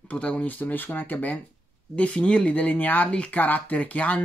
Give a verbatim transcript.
protagonisti, non riesco neanche a ben definirli, delinearli, il carattere che hanno.